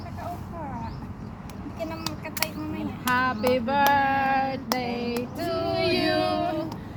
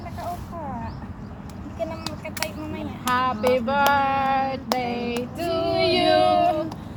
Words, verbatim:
Nakaupo. Hindi ka na magkatay mamaya. Happy birthday to you.